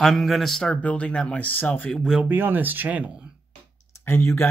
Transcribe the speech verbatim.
I'm going to start building that myself. It will be on this channel. And you guys